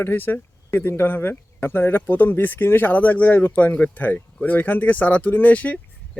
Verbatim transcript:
হয়েছে তিন টন হবে। আপনার এটা প্রথম বীজ কিনে এসে আলাদা এক জায়গায় রূপায়ণ করতে হয়, করে ওইখান থেকে চারা তুলে নিয়ে এসে